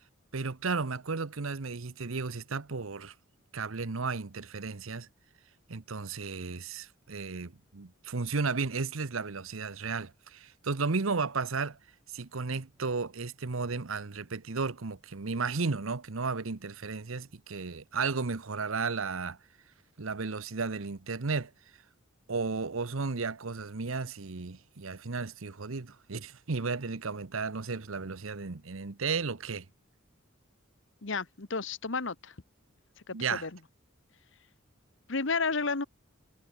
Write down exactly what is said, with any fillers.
Pero claro, me acuerdo que una vez me dijiste, Diego, si está por cable no hay interferencias, entonces eh, funciona bien, esta es la velocidad real. Entonces lo mismo va a pasar si conecto este módem al repetidor, como que me imagino, ¿no? Que no va a haber interferencias y que algo mejorará la, la velocidad del internet. O, o son ya cosas mías y, y al final estoy jodido. Y, y voy a tener que aumentar, no sé, pues la velocidad en, en Entel o qué. Ya, entonces toma nota, saca tu Ya. cuaderno. Primera regla